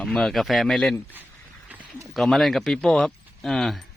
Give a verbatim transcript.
เมื่อกาแฟไม่เล่นก็มาเล่นกับปีโป้ครับอ่า